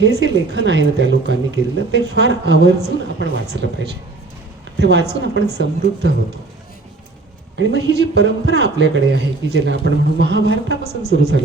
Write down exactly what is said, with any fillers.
हे जे लेखन आहे ना त्या लोकांनी केलेलं ते फार आवर्जून आपण वाचलं पाहिजे. ते वाचून आपण समृद्ध होतो. आणि मग ही जी परंपरा आपल्याकडे आहे की ज्याला आपण म्हणू महाभारतापासून सुरू झाली